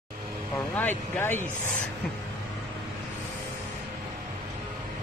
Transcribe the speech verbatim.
Alright guys.